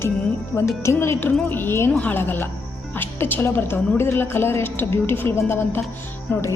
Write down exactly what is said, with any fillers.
ತಿಂಗ್ ಒಂದು ತಿಂಗಳಿಟ್ರೂ ಏನೂ ಹಾಳಾಗಲ್ಲ, ಅಷ್ಟು ಚಲೋ ಬರ್ತಾವೆ. ನೋಡಿದ್ರಲ್ಲ ಕಲರ್ ಎಷ್ಟು ಬ್ಯೂಟಿಫುಲ್ ಬಂದವಂತ ನೋಡಿರಿ.